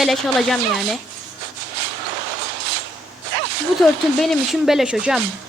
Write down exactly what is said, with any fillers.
beleş alacağım yani. Bu turtle benim için beleş hocam.